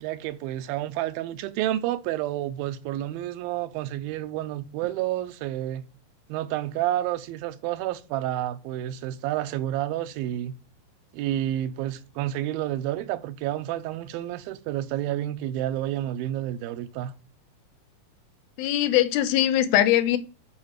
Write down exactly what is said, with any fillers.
ya que pues aún falta mucho tiempo, pero pues por lo mismo conseguir buenos vuelos, eh, no tan caros y esas cosas para pues estar asegurados y, y pues conseguirlo desde ahorita, porque aún faltan muchos meses, pero estaría bien que ya lo vayamos viendo desde ahorita. Sí, de hecho sí, me estaría bien.